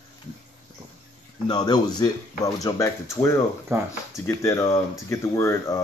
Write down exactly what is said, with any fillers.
No, that was it. But I would jump back to twelve okay. to get that um to get the word uh